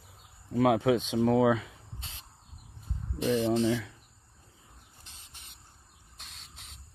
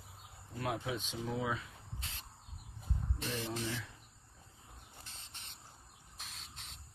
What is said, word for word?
I might put some more gray on there.